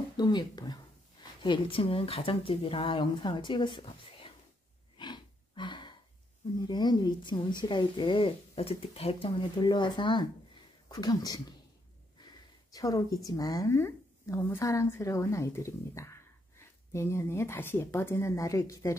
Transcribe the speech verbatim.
너무 예뻐요. 제가 일 층은 가정집이라 영상을 찍을 수가 없어요. 아, 오늘은 이 이 층 온시라이드 여주택 다육정원에 놀러와서 구경 중이에요. 초록이지만 너무 사랑스러운 아이들입니다. 내년에 다시 예뻐지는 날을 기다려